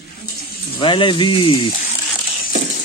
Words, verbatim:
Vai, Levi!